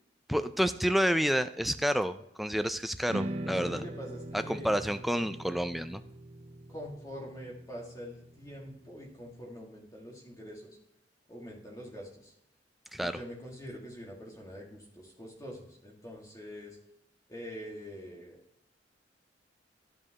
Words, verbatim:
pu- tu estilo de vida es caro, consideras que es caro, la Lo verdad, que pasa es a que comparación con Colombia, ¿no? conforme pasa el tiempo y conforme aumentan los ingresos, aumentan los gastos. Y Claro, yo me considero que soy una persona de gustos costosos. Entonces, eh,